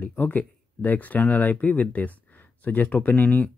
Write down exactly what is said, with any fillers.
Okay, the external I P with this. So just open any